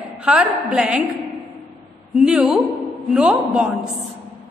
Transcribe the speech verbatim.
her blank knew no bonds.